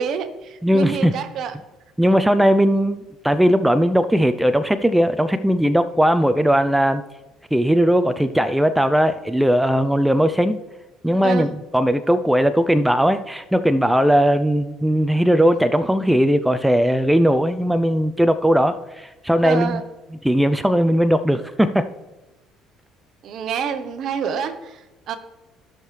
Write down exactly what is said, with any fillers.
nhưng Mình thì chắc là nhưng mà sau này mình, tại vì lúc đó mình đọc chưa hết ở trong sách trước kia, ở trong sách mình chỉ đọc qua mỗi cái đoạn là khí hydro có thể chạy và tạo ra lửa, ờ, ngọn lửa màu xanh. Nhưng mà những, ừ, có mấy cái câu cuối là câu cảnh báo ấy, nó cảnh báo là ừm, hydro chạy trong không khí thì có sẽ gây nổ ấy, nhưng mà mình chưa đọc câu đó. Sau này mình ờ, thí nghiệm xong rồi mình mới đọc được. nghe hay hứa. Ờ,